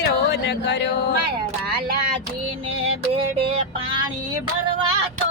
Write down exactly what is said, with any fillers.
રોન કર્યો મારા વાલાજીને બેડે પાણી ભરવા તો